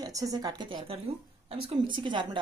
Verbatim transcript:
अच्छे से काट के तैयार कर ली हूँ। अब इसको मिक्सी के जार में डाल